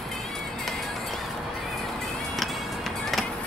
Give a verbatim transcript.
(no speech)